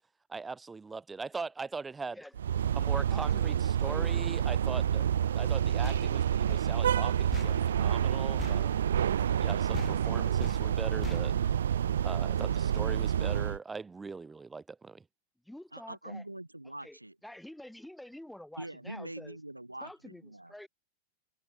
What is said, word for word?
I absolutely loved it. I thought I thought it had a more concrete story. I thought that I thought the acting was you know, Sally Hawkins was phenomenal. Um, yeah, so the performances were better. The uh, I thought the story was better. I really, really liked that movie. You I'm thought I'm that going to watch okay? it. That he made me he made me want to watch Yeah, it he now made me because want to watch Talk to it. Me was crazy.